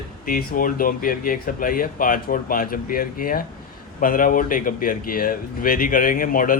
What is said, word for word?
तीस वोल्ट दो एम्पियर की एक सप्लाई है, पाँच वोल्ट पाँच एम्पियर की है, पंद्रह वोल्ट एक एम्पियर की है। वेरी करेंगे मॉडल